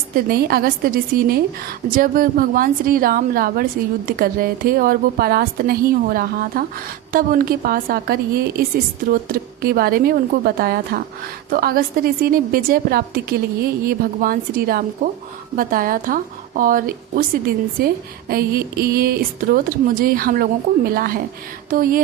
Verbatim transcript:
ने अगस्त ऋषि ने जब भगवान श्री राम रावण से युद्ध कर रहे थे और वो परास्त नहीं हो रहा था, तब उनके पास आकर ये इस स्तोत्र के बारे में उनको बताया था। तो अगस्त ऋषि ने विजय प्राप्ति के लिए ये भगवान श्री राम को बताया था और उस दिन से ये ये स्तोत्र मुझे हम लोगों को मिला है। तो ये